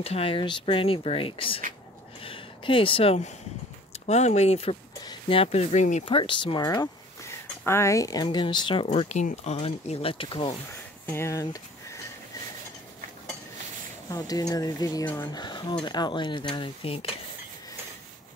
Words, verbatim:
Tires, Brandy brakes. Okay, so while I'm waiting for Napa to bring me parts tomorrow, I am going to start working on electrical, and I'll do another video on all the outline of that, I think.